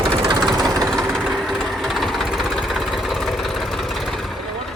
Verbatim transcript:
(no speech)